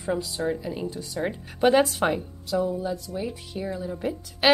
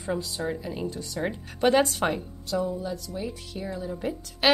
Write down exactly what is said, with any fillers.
from third and into third, but that's fine. So let's wait here a little bit. And